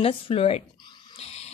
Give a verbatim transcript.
fluid.